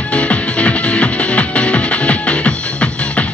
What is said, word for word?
(no speech)